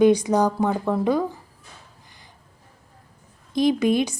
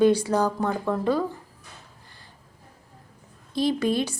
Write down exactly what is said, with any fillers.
beads lock ಮಾಡಿಕೊಂಡು ಈ beads